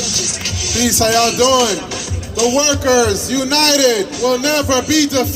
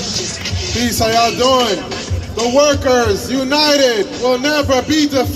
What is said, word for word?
Peace, how y'all doing? The workers united will never be defeated.